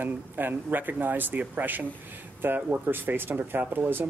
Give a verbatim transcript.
and, and recognize the oppression that workers faced under capitalism.